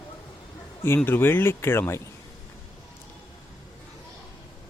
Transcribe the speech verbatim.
இன்று வெள்ளிக்கிழமை.